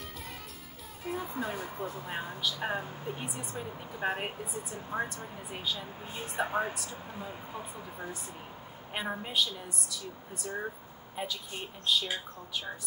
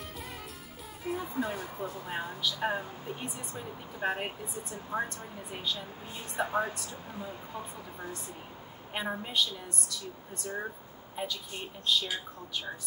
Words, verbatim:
If you're not familiar with Global Lounge, um, the easiest way to think about it is it's an arts organization. We use the arts to promote cultural diversity, and our mission is to preserve, educate, and share culture.